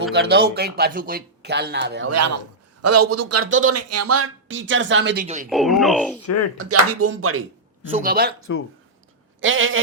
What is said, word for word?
હું કરી દઉં, કંઈક પાછું કોઈ ખ્યાલ ના આવે. હવે આમાં હવે આવું બધું કરતો હતો ને એમાં ટીચર સામેથી જોઈ ત્યાંથી બૂમ પડી. શું ખબર? શું? એ